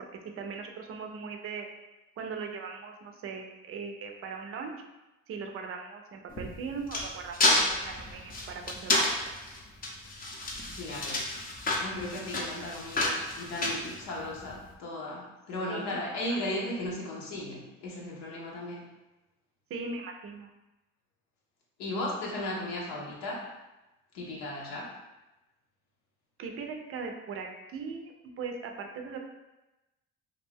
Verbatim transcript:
porque sí, también nosotros somos muy de cuando lo llevamos, no sé, eh, para un lunch, si los guardamos en papel film o los guardamos como en aluminio para conservarlos. Claro. Ay, creo que rico esta comida tan sabrosa, toda. Pero bueno, Sí, claro, hay ingredientes que no se consiguen. Ese es el problema también. sí, me imagino. ¿Y vos tenés alguna comida favorita? Típica de allá. Típica de por aquí, pues aparte de lo